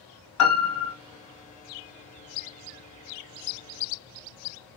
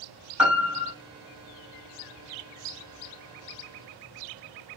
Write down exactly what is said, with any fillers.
(no speech)